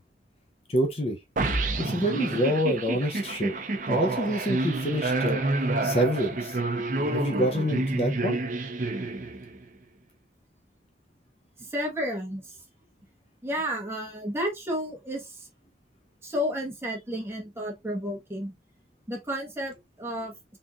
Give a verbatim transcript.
Totally. It's a very raw and honest show. I also recently finished uh, Severance. Have you gotten into that one? Severance. Yeah, uh, that show is so unsettling and thought provoking. The concept of